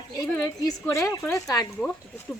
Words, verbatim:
এইভাবে পিস করে করে কাটবো, একটু